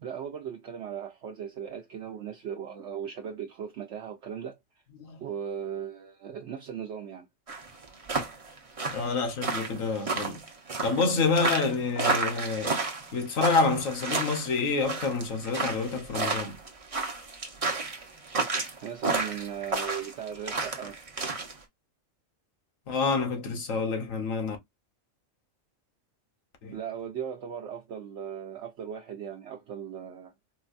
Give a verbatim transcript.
لا، هو برضه بيتكلم على حوار زي سباقات كده، وناس و- وشباب بيدخلوا في متاهة والكلام ده، ونفس النظام يعني. اه لا شكله كده حلو. طب بص بقى يعني آه، بتتفرج على مسلسلات مصري، ايه اكتر مسلسلات عجبتك في رمضان؟ مثلا آه، بتاع الرزق. اه انا كنت لسه هقول لك احنا دماغنا. لا، هو دي يعتبر افضل افضل واحد يعني، افضل